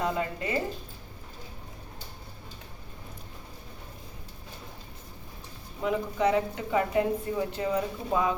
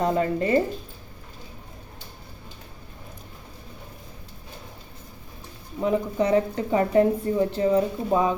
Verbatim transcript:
చాలండి. మనకు కరెక్ట్ కర్టెన్సీ వచ్చే వరకు బాగా